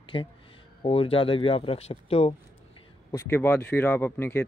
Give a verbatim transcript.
और ज़्यादा भी आप रख सकते हो। उसके बाद फिर आप अपने खेत